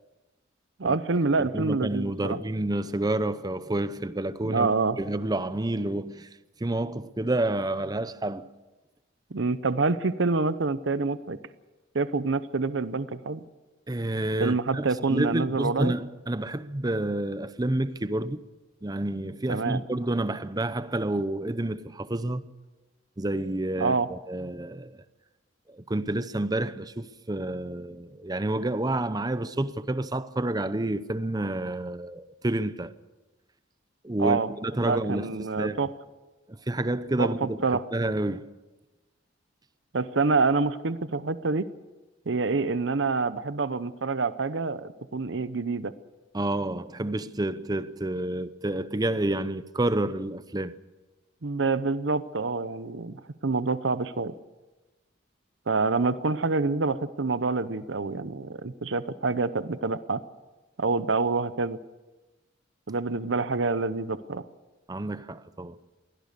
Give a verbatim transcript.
اه الفيلم، لا الفيلم هم كانوا لذيذ بصراحة. ضاربين سيجارة في في في اه البلكونة اه. وبيقابلوا عميل، وفي مواقف كده ملهاش حل. مم، طب هل في فيلم مثلا تاني مضحك شايفه بنفس ليفل بنك الحظ؟ آه، فيلم حتى نفس يكون الليفل. نازل بص قريب. انا انا بحب آه، افلام مكي برضو. يعني في افلام تمام. برضو انا بحبها حتى لو قدمت وحافظها. زي آه، اه. آه، كنت لسه امبارح بشوف، آه، يعني هو جاء وقع معايا بالصدفه كده، بس قعدت اتفرج عليه فيلم آه، طير انت، ولا اه ده تراجع ولا كان استسلام. تحفة. في حاجات كده تحفة برضو بصراحة. بحبها قوي. بس انا انا مشكلتي في الحتة دي هي ايه، ان انا بحب ابقى بتفرج على حاجة تكون ايه جديدة. اه، تحبش ت- ت- ت- ت- تجا يعني تكرر الافلام. ب- بالظبط اه، يعني بحس الموضوع صعب شوية. فلما تكون حاجة جديدة بحس الموضوع لذيذ أوي، يعني أنت شايف الحاجة بتابعها أول بأول وهكذا. فده بالنسبة لي حاجة لذيذة بصراحة. عندك حق طبعا.